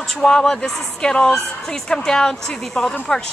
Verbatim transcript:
Chihuahua, this is Skittles. Please come down to the Baldwin Park